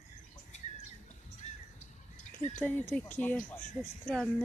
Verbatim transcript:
Это они такие все странные.